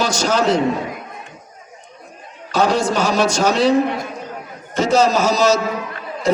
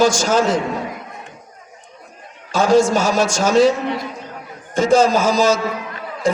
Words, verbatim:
শামীম হাফেজ মোহাম্মদ শামীম পিতা মোহাম্মদ